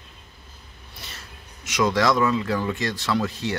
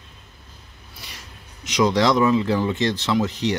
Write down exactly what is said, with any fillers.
So the other one we're going to locate it somewhere here.